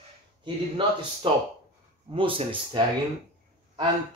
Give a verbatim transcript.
He did not stop, muusan istaagin